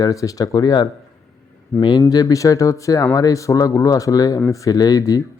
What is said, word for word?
দেওয়ার চেষ্টা করি। আর মেইন যে বিষয়টা হচ্ছে আমার এই ছোলাগুলো আসলে আমি ফেলেই দিই,